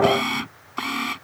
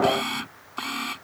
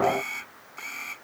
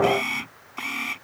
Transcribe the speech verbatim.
(no speech)